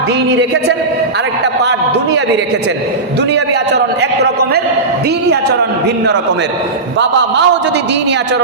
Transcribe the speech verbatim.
দ্বীনি রেখেছেন, আরেকটা পাঠ দুনিয়াবি রেখেছেন। দুনিয়াবি আচরণ এক রকমের, দ্বীনি আচরণ ভিন্ন রকমের। বাবা মাও যদি দ্বীনি আচরণ